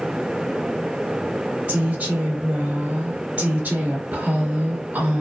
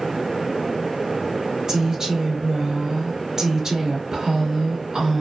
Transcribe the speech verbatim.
D J Raw, D J Apollo on.